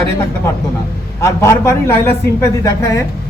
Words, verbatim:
থাকতে পারতো না, আর বারবারই লাইলা সিম্প্যাথি দেখায়